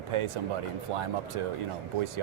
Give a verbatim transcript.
pay somebody and fly them up to, you know, Boise,